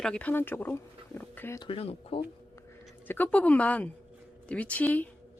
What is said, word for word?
일하기 편한 쪽으로 이렇게 돌려놓고 이제 끝부분만 위치